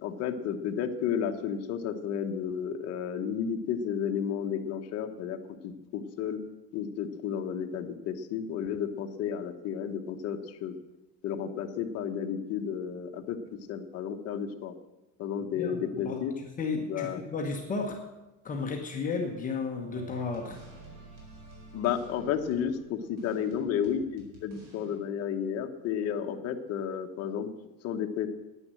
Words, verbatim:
En fait, peut-être que la solution, ça serait de euh, limiter ces éléments déclencheurs, c'est-à-dire quand tu te trouves seul ou tu te trouves dans un état dépressif, au lieu de penser à la cigarette, de penser à autre chose, de le remplacer par une habitude euh, un peu plus simple, par exemple faire du sport. Pendant que tu es Bon, dépressif, tu fais, tu fais bah, quoi du sport comme rituel ou bien de temps à autre? bah, en fait, c'est juste pour citer un exemple, mais oui, je fais du sport de manière régulière. C'est euh, en fait, euh, par exemple, tu te sens dépressif